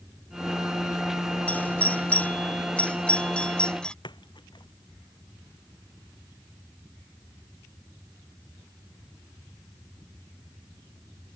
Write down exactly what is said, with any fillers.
(no speech)